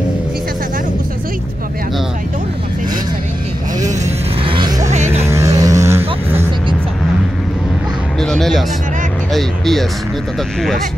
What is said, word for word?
siis sa saad aru, kus sa sõitma pead, sa ei tormaks esimese ringiga. Kohe enne, kaks on see kitsata. Nüüd on neljas. Ei, viies, nüüd on ta kuues.